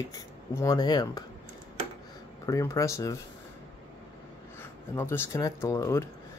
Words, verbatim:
one amp. Pretty impressive. And I'll disconnect the load.